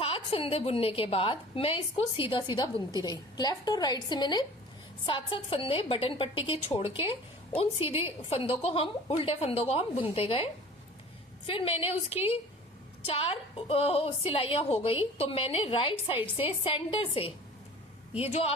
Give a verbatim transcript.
सात फंदे बुनने के बाद मैं इसको सीधा सीधा बुनती रही। लेफ्ट और राइट से मैंने सात सात फंदे बटन पट्टी के छोड़ के उन सीधे फंदों को हम उल्टे फंदों को हम बुनते गए। फिर मैंने उसकी चार सिलाइयां हो गई तो मैंने राइट साइड से सेंटर से ये जो